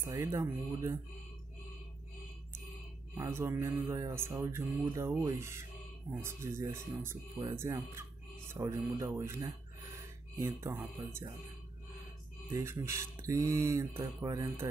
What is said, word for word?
Saída muda. Mais ou menos aí a saúde muda hoje. Vamos dizer assim, vamos supor exemplo. Saúde muda hoje, né? Então, rapaziada, deixa uns trinta, quarenta